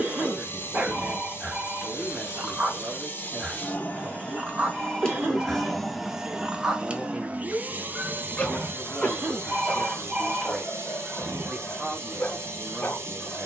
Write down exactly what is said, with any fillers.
However, his internet very messy, lovely extensions of Chrome and his self-insert small interview tools makes the run of his simply be great. His toddler, Rocky,